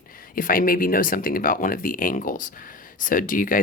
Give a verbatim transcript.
if I maybe know something about one of the angles. So do you guys